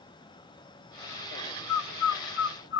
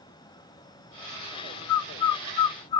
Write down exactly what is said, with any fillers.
(no speech)